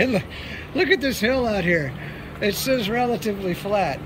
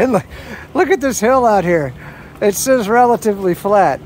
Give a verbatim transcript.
And look, look at this hill out here. It says relatively flat.